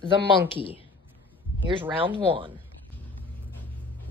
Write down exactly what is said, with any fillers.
the monkey. Here's round one.